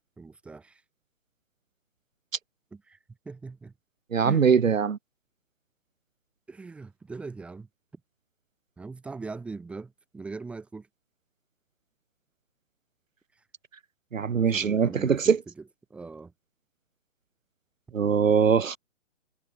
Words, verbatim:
المفتاح. يا عم ايه ده يا عم؟ قلت لك يا عم، يا عم المفتاح بيعدي الباب من غير ما يدخل. يا عم ماشي، مثلا انت كده كسبت. كسبت كده اه. اوه.